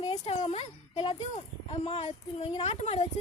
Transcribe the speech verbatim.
waste ஆகாமல் எல்லாத்தையும் நாட்டு மாடு வச்சு